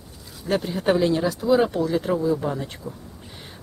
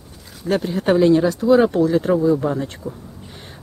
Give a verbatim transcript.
Для приготовления раствора пол-литровую баночку.